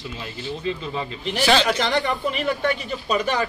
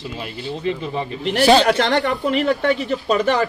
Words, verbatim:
सुनवाई के लिए, वो भी एक दुर्भाग्य। विनय जी, अचानक आपको नहीं लगता है कि जो पर्दा